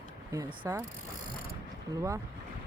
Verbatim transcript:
Yung isa, dalawa,